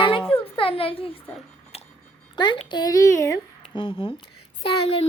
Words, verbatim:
Sen kız, sen erkek sen. Ben eriyim. Hı hı. Sen de